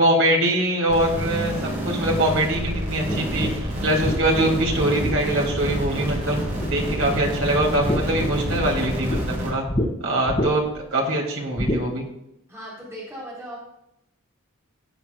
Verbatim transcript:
Comedy और सब कुछ, मतलब कॉमेडी भी कितनी अच्छी थी, प्लस उसके बाद जो उनकी स्टोरी दिखाई गई, लव स्टोरी, वो भी मतलब देख के काफी अच्छा लगा और काफी मतलब इमोशनल वाली भी थी, मतलब थोड़ा आ, तो काफी अच्छी मूवी थी वो भी। हाँ, तो देखा मतलब